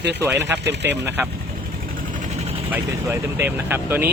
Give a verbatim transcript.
สวยๆนะครับเต็มๆนะครับใบสวยๆเต็มๆนะครับตัวนี้